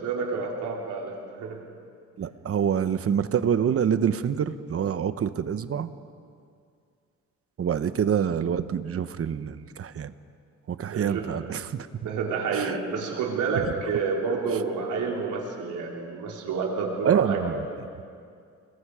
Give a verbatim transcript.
رضا كبرتها فعلا. لا، هو اللي في المرتبة الأولى ليدل فينجر اللي هو عقلة الإصبع، وبعد كده الواد جوفري الكحيان. هو كحيان فعلا. ده ده حقيقي، بس خد بالك آه، برضه عيل ممثل، يعني ممثل وأدى الدور أيوة، على ما أكمل.